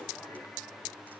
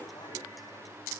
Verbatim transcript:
(no speech)